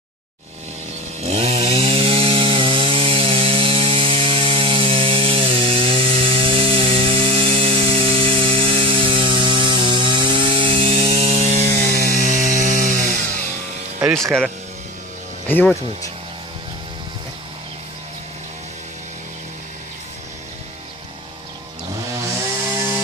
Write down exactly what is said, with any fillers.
Eles, cara. Iди muito noite.